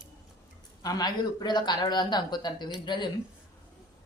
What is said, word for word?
ಆ ಮ್ಯಾಗಿ ಉಪ್ಪಿರೆಲ್ಲ ಖಾರ ಅಂತ ಅನ್ಕೋತಾ ಇರ್ತೀವಿ. ಇದರಲ್ಲಿ